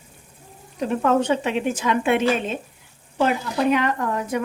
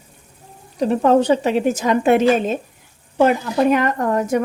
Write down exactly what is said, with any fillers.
तुम्ही पाहू शकता की ती छान तरी आली आहे. पण आपण ह्या जेव्हा